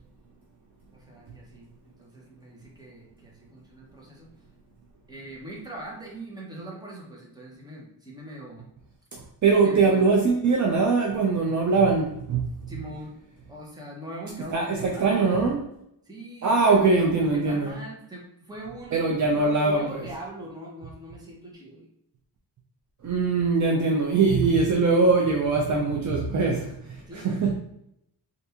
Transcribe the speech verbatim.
O sea, y así. Entonces me dice que, que así funciona el proceso. Eh, muy trabante y me empezó a hablar por eso, pues. Entonces sí me, sí me medio... Pero te habló así de la nada cuando no hablaban. Simón, o sea, no habíamos quedado. Está, está extraño, ¿no? Sí. Ah, ok, entiendo, entiendo. Fue un... Pero ya no hablaba, pues. Te hablo, no, no, no me siento chido. Mm, ya entiendo. Y, y ese luego llegó hasta mucho después. Sí.